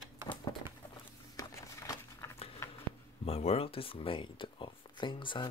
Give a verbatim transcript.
My world is made of things I